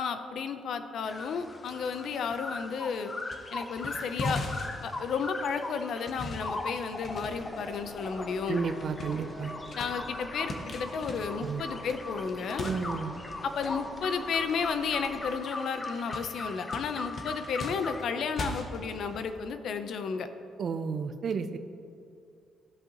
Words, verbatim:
அப்படின்னு பார்த்தாலும், அங்க வந்து யாரும் வந்து எனக்கு வந்து சரியா அ ரொம்ப பழக்கம் இருந்தா தானே அவங்க நம்ம போய் வந்து மாறி உட்காருங்கன்னு சொல்ல முடியும். கண்டிப்பா, கண்டிப்பா. நாங்க கிட்ட பேர் கிட்டத்தட்ட ஒரு முப்பது பேர் போறோங்க. ம். அப்ப அந்த முப்பது பேருமே வந்து எனக்கு தெரிஞ்சவங்களா இருக்கணும்னு அவசியம் இல்ல. ஆனா அந்த முப்பது பேருமே அந்த கல்யாணம் ஆகக்கூடிய நபருக்கு வந்து தெரிஞ்சவங்க. ஓ! சரி, சரி.